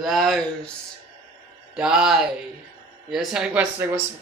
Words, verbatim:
Close. Die. Ya saben questo, questo